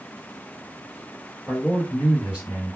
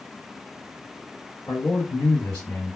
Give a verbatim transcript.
Our Lord knew this man.